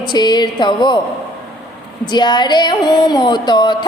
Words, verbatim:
છેડ થવો. જ્યારે હું મોતો